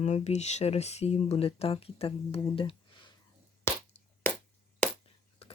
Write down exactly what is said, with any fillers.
Більше Росії буде, так і так буде.